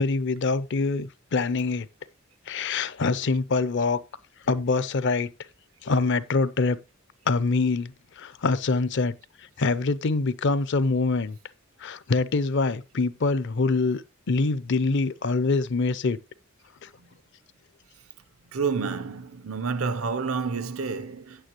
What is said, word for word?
without you planning it. A simple walk, a bus ride, a metro trip, a meal, a sunset, everything becomes a moment. That is why people who l- leave Delhi always miss it. True, man. No matter how long you stay,